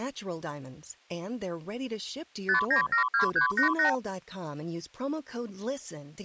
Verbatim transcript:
natural diamonds, and they're ready to ship to your door. Go to Blue Nile dot com and use promo code LISTEN to